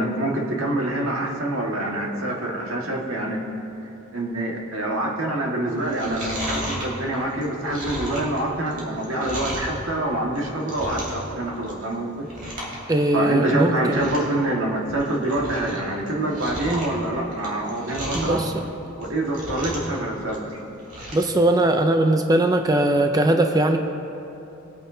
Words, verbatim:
ممكن تكمل هنا احسن ولا يعني هتسافر؟ عشان شايف يعني ان لو قعدت هنا انا بالنسبه لي يعني انا حاسس الدنيا معاك ايه، بس حاسس بالنسبه لي انه قعدت هنا تبقى مضيعه للوقت حتى لو ما عنديش خبره وقعدت اخد هنا خبره. فاهم قصدي؟ فانت شايف ممكن شايف برضه ان لما تسافر دلوقتي يعني تفيدك بعدين ولا لا؟ اقعد هنا بص اكتر واذا اضطريت اسافر اسافر. بص هو انا انا بالنسبه لي انا ك... كهدف يعني